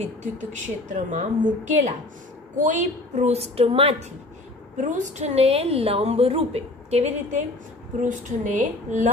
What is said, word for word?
વિદ્યુત ક્ષેત્રમાં મૂકેલા કોઈ પૃષ્ઠમાંથી પૃષ્ઠને લંબ રૂપે, કેવી રીતે? પૃષ્ઠને